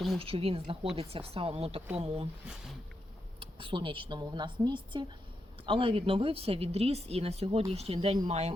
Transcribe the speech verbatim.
тому що він знаходиться в самому такому сонячному в нас місці. Але відновився, відріс, і на сьогоднішній день маємо